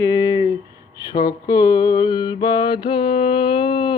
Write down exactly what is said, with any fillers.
সকল বাঁধন